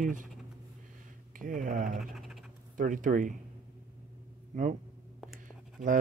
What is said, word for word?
God, thirty-three. Nope.